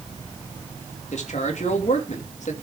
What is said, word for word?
Discharge your old workman. He said,